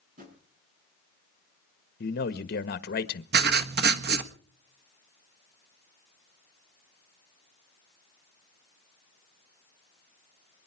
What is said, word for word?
You know you dare not write him.